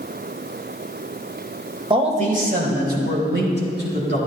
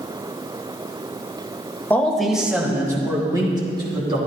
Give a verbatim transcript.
All these sentiments were linked to the